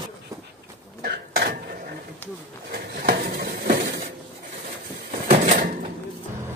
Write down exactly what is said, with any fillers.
(no speech)